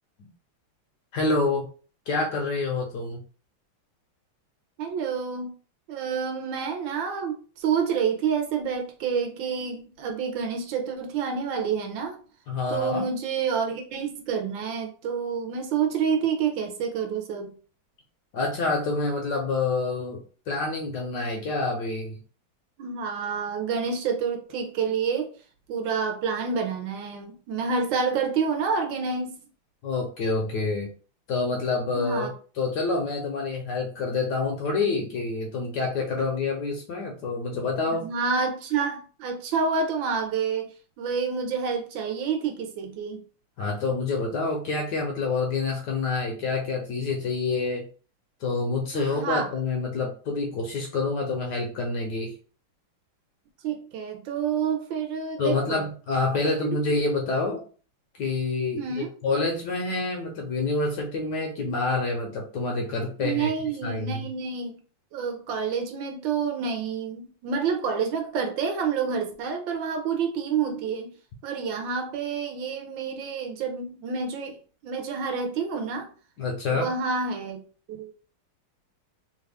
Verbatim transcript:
Hello. क्या कर रही हो तुम? हेलो। अ, मैं ना सोच रही थी ऐसे बैठ के कि अभी गणेश चतुर्थी आने वाली है ना, हाँ तो हाँ। मुझे ऑर्गेनाइज करना है, तो मैं सोच रही थी कि कैसे करूँ सब। अच्छा, तुम्हें मतलब प्लानिंग करना है क्या अभी? हाँ, गणेश चतुर्थी के लिए पूरा प्लान बनाना है। मैं हर साल करती हूँ ना ऑर्गेनाइज। Okay okay. तो मतलब हाँ। अ, तो चलो मैं तुम्हारी हेल्प कर देता हूँ थोड़ी कि तुम क्या क्या करोगे अभी इसमें, तो मुझे बताओ। हाँ, अच्छा। अच्छा हुआ तुम आ गए। वही मुझे हेल्प चाहिए ही थी किसी की। हाँ तो मुझे बताओ क्या क्या मतलब ऑर्गेनाइज करना है, क्या क्या चीजें चाहिए। तो मुझसे होगा तो हाँ, मैं मतलब पूरी कोशिश करूंगा तुम्हें हेल्प करने की। ठीक है, तो फिर तो देखो। मतलब आ, पहले तो मुझे ये बताओ कि ये हम्म। कॉलेज में है मतलब यूनिवर्सिटी में है कि बाहर है, मतलब तुम्हारे घर पे है कि नहीं साइन? नहीं नहीं, कॉलेज में तो नहीं। मतलब कॉलेज में करते हैं हम लोग हर साल, पर वहाँ पूरी टीम होती है। और यहाँ पे ये मेरे जब मैं जो मैं जहाँ रहती हूँ ना, अच्छा। वहाँ है।